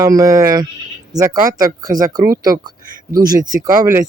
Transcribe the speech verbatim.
Закаток, закруток дуже цікавлять.